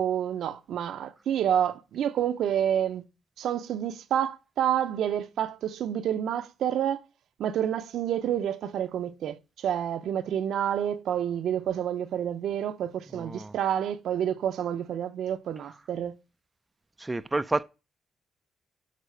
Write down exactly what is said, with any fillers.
Oh, no, ma ti dirò, io comunque sono soddisfatta di aver fatto subito il master, ma tornassi indietro in realtà farei come te, cioè prima triennale, poi vedo cosa voglio fare davvero, poi forse Mm, magistrale, poi vedo cosa voglio fare davvero, poi master. sì, però il fatto